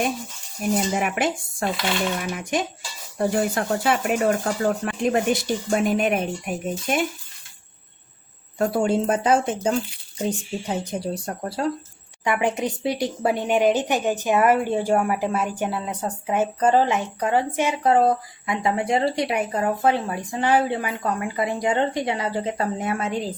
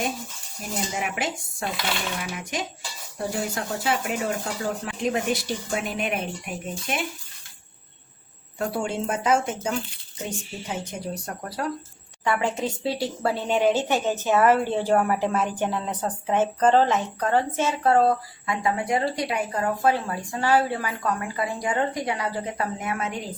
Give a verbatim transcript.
એની અંદર આપણે સર્વ કરી લેવાના છે। તો જોઈ શકો છો આપણે દોઢ કપ લોટમાં એટલી બધી સ્ટીક બનીને રેડી થઈ ગઈ છે। તો તોડીને બતાવો તો એકદમ ક્રિસ્પી થઈ છે, જોઈ શકો છો। તો આપણે ક્રિસ્પી ટીક બનીને રેડી થઈ ગઈ છે। આવા વિડીયો જોવા માટે મારી ચેનલને સબસ્ક્રાઈબ કરો, લાઇક કરો અને શેર કરો અને તમે જરૂરથી ટ્રાય કરો। ફરી મળીશું નવા વિડીયોમાં। કોમેન્ટ કરીને જરૂરથી જણાવજો કે તમને અમારી રેસીપી